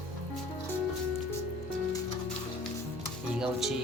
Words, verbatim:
ही गावची